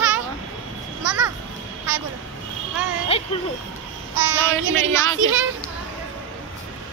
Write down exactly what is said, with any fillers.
हाय मामा, हाय बोलो। हाय। ये मेरी मासी है।